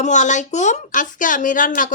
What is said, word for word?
আসসালামু আলাইকুম। আজকে আমি রান্না